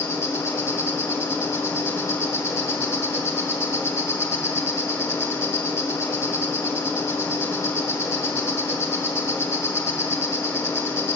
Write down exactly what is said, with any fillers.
(no speech)